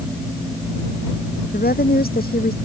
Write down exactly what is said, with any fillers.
The revenues that he received